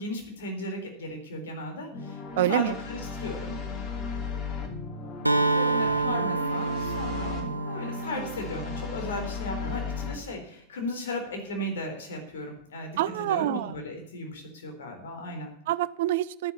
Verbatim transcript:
Geniş bir tencere ge gerekiyor genelde. Öyle mi? Güzelce karıştırıyorum. Üzerine parmesan, sonra böyle servis ediyorum. Çok özel bir şey yapmadan. İçine şey, kırmızı şarap eklemeyi de şey yapıyorum, yani dikkat ediyorum. O A! da böyle eti yumuşatıyor galiba. Aynen. A, bak bunu hiç duy